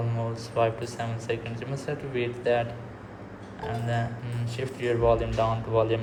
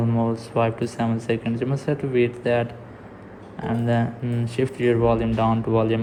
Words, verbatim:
almost five to seven seconds. You must have to wait that and then shift your volume down to volume